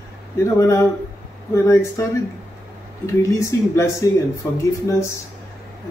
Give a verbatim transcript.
You know, when I when I started releasing blessing and forgiveness